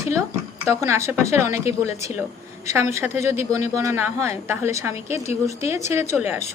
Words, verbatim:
ছিল তখন আশেপাশের অনেকেই বলেছিল স্বামীর সাথে যদি বনিবনা না হয় তাহলে স্বামীকে ডিভোর্স দিয়ে ছেড়ে চলে আসো।